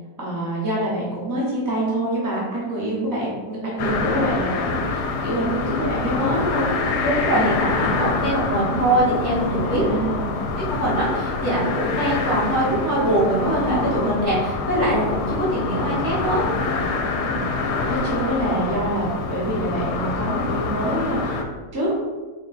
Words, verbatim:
Ờ, do là bạn cũng mới chia tay thôi, nhưng mà anh người yêu của bạn ng anh người cũ của bạn là cũng, kiểu là, cũng chính là bạn gái mới, đúng hông? Đúng rồi, hiện tại chỉ còn quen một mình thôi, thì theo mình được biết biết của mình á, thì ảnh cũng đang còn hơi cũng hơi buồn về mối quan hệ với tụi mình nè, với lại là cũng chưa có tìm hiểu ai khác hết. Nói chung á là do là bởi vì là bạn còn có người yêu mới, ơ, trước.